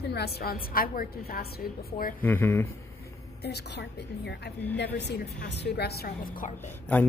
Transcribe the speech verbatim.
in restaurants. I've worked in fast food before. Mm-hmm. There's carpet in here. I've never seen a fast food restaurant with carpet. I